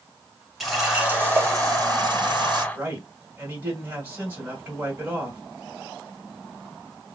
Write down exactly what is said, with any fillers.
Right, and he didn't have sense enough to wipe it off.